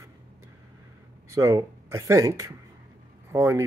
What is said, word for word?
So I think all I need